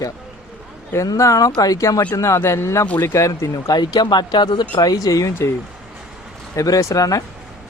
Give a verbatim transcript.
എന്താണോ കഴിക്കാൻ പറ്റുന്നത് അതെല്ലാം പുള്ളിക്കാരൻ തിന്നും. കഴിക്കാൻ പറ്റാത്തത് ട്രൈ ചെയ്യുകയും ചെയ്യും. എബിറേസറാണ്.